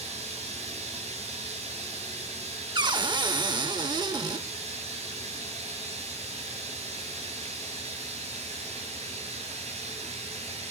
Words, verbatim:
(no speech)